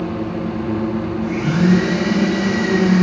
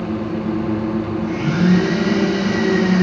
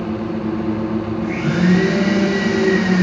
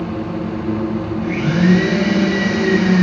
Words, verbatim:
(no speech)